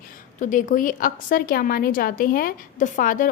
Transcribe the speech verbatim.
तो देखो ये अक्सर क्या माने जाते हैं, द फादर